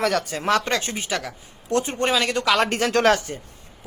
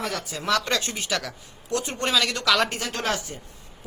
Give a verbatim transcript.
যাচ্ছে মাত্র একশো বিশ টাকা। প্রচুর পরিমাণে কিন্তু কালার ডিজাইন চলে আসছে।